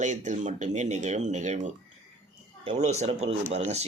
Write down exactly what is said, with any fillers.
ஆலயத்தில் மட்டுமே நிகழும் நிகழ்வு. எவ்வளோ சிறப்பு இருக்குது பாருங்கள்.